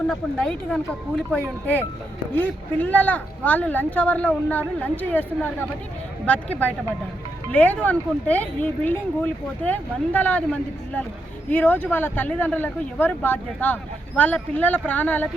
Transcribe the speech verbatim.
ఉన్నప్పుడు నైట్ కనుక కూలిపోయి ఉంటే ఈ పిల్లల వాళ్ళు లంచ్ అవర్లో ఉన్నారు, లంచ్ చేస్తున్నారు కాబట్టి బతికి బయటపడ్డారు. లేదు అనుకుంటే ఈ బిల్డింగ్ కూలిపోతే వందలాది మంది పిల్లలు ఈరోజు వాళ్ళ తల్లిదండ్రులకు ఎవరు బాధ్యత? వాళ్ళ పిల్లల ప్రాణాలకు